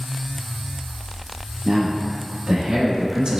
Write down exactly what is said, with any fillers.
Now, the hair of the princess